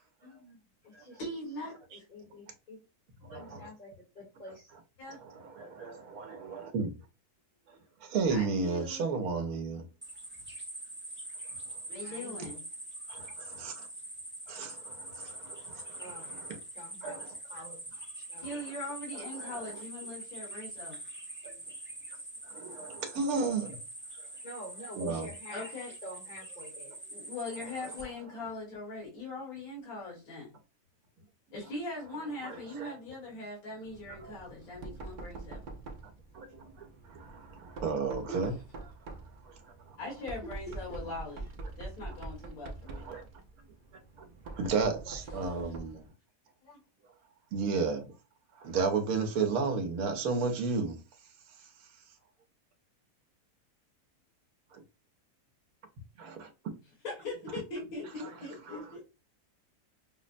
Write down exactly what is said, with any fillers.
Hey Mia, Shalom Mia. What you doing? You, you're already in college. You even live here at Rizzo. No, no, wow. You're half, okay. So I'm halfway there. Well, you're halfway in college already. You're already in college then. If she has one half and you have the other half, that means you're in college. That makes one break seven. Oh, uh, okay. I share brain cell with Lolly. That's not going too well for me. That's, um, yeah, that would benefit Lolly, not so much you.